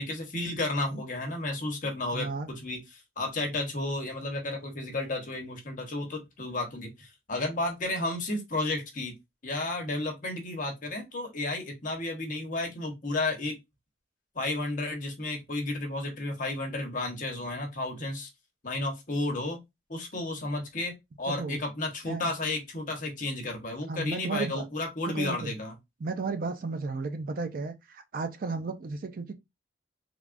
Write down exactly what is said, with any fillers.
तरीके से फ़ील करना हो गया, है ना? महसूस करना हो गया हाँ, कुछ भी। आप चाहे टच हो या मतलब अगर कोई फ़िज़िकल टच हो, इमोशनल टच हो, वो तो तो बात होगी। अगर बात करें हम सिर्फ़ प्रोजेक्ट्स की या डेवलपमेंट की बात करें, तो एआई इतना भी अभी नहीं हुआ है कि वो पूरा एक फ़ाइव हंड्रेड जिसमें कोई गिट रिपॉज़िटरी में फ़ाइव हंड्रेड ब्रांचेज़ हो, है ना? थाउज़ेंड्स लाइन ऑफ कोड हो, उसको वो समझ के और देखो, एक अपना मैं छोटा-सा एक छोटा-सा एक चेंज कर पाए। वो हाँ, कर ही मैं नहीं तुम्हारी पाएगा, वो बात पूरा कोड देखो, बिगाड़ देखो, देगा। मैं तुम्हारी बात समझ रहा हूँ, लेकिन पता है क्या है, आजकल हम लोग जैसे क्योंकि